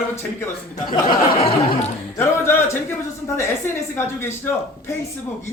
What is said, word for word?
여러분 재밌게 봤습니다. 여러분 자 재밌게 보셨으면 다들 에스엔에스 가지고 계시죠? 페이스북,